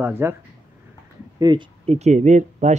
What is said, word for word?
alacak. üç, iki, bir, baş.